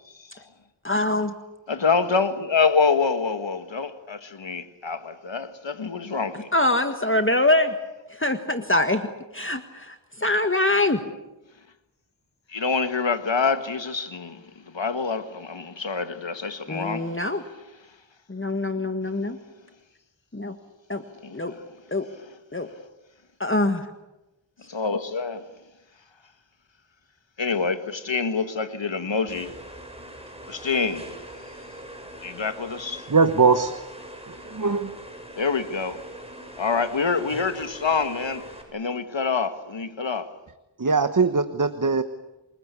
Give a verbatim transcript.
Um. Uh, don't, don't, uh, whoa, whoa, whoa, whoa, don't usher me out like that. Stephanie, what is wrong with you? Oh, I'm sorry, Billy. I'm sorry. Sorry. You don't want to hear about God, Jesus, and the Bible? I, I'm, I'm sorry, did, did I say something wrong? No. No, no, no, no, no. No, no, no, no, no. Uh. That's all I was saying. Anyway, Christine looks like you did an emoji. Christine. You back with us? Yes, boss. There we go. All right, we heard we heard your song, man, and then we cut off. And then you cut off. Yeah, I think that the, the